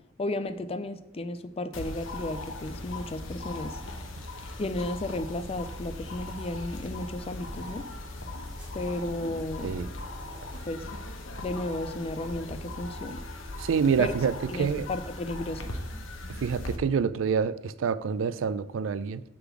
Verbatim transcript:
Obviamente también tiene su parte negativa, que pues muchas personas tienden a ser reemplazadas por la tecnología en, en muchos ámbitos, ¿no? Pero, sí. pues, de nuevo es una herramienta que funciona. Sí, mira, pero fíjate tiene que, su parte peligrosa. fíjate que yo el otro día estaba conversando con alguien